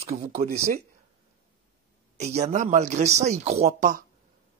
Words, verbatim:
que vous connaissez, et il y en a, malgré ça, ils ne croient pas.